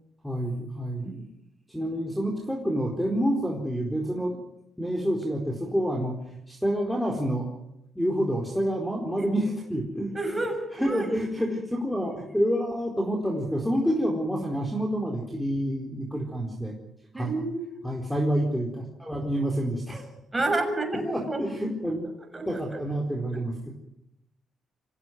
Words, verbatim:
はいはい。ちなみにその近くの天文山という別の名勝地があって、そこはあの下がガラスの遊歩道、下が、ま、丸見えというそこはうわーと思ったんですけど、その時はもうまさに足元まで霧に来る感じで、は、はい、幸いというか、下は見えませんでした。見たかったなというのがありますけど。